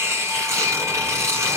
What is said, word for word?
(no speech)